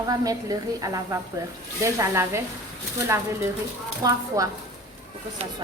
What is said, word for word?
On va mettre le riz à la vapeur. Déjà lavé, il faut laver le riz trois fois pour que ça soit